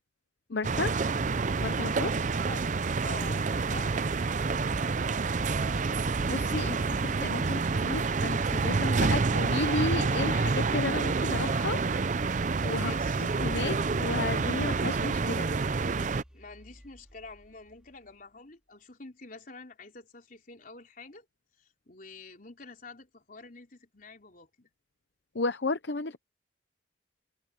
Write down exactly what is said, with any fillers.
Bastante, bastante. بُصّي ما عنديش مشكلة عمومًا، ممكن أجمّعهم لِك، أو شوفي أنتِ مثلًا عايزة تسافري فين أول حاجة، وممكن أساعدِك في حوار إن أنتِ تقنعي باباكِ ده. وحوار كمان